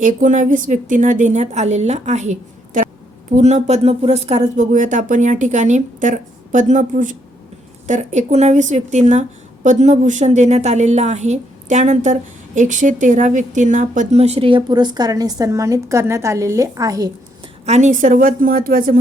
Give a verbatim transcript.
एकोणावीस व्यक्तींना देण्यात आलेला आहे। तर पूर्ण पद्म पुरस्कारच बघूयात आपण या ठिकाणी। तर पद्मभूषण तर एकोणावीस व्यक्तींना पद्मभूषण देण्यात आलेला आहे। त्यानंतर एकशे तेरा व्यक्तींना पद्मश्री या पुरस्काराने सन्मानित करण्यात आलेले आहे। आणि सर्वात महत्त्वाचे